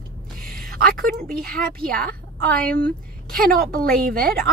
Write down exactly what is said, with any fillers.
I couldn't be happier. I cannot believe it.